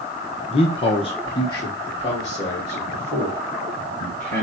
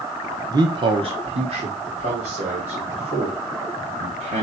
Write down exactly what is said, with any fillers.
Lupul's punctured the palisades of the fort and